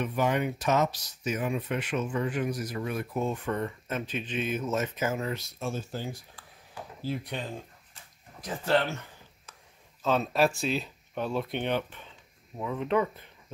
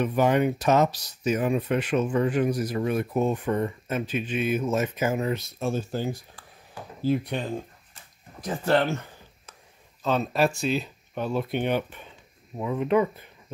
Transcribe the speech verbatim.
Divining tops, the unofficial versions. These are really cool for M T G, life counters, other things. You can get them on Etsy by looking up More of a Dork.